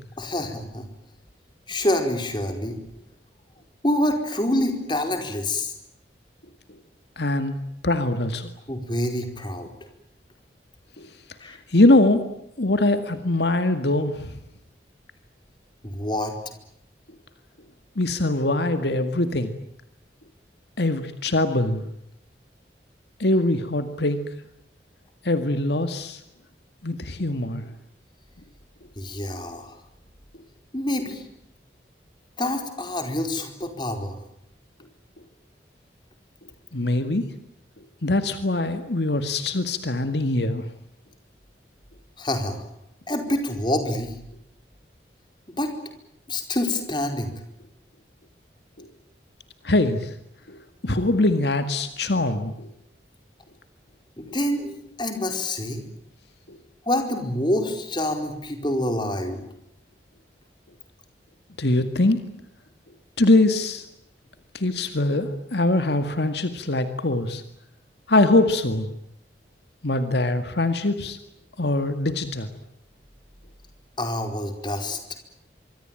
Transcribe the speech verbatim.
Surely, surely. We were truly talentless, and proud also. very proud. You know what I admire though? What? We survived everything, every trouble, every heartbreak, every loss with humor. Yeah, maybe that's our real superpower. Maybe that's why we are still standing here. Haha, a bit wobbly, but still standing. Hey, wobbling adds charm. Then I must say, we're the most charming people alive. Do you think today's kids will ever have friendships like ours? I hope so, but their friendships are digital. Our dust.